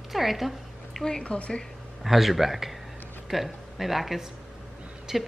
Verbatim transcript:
It's all right though. We're getting closer. How's your back? Good. My back is tip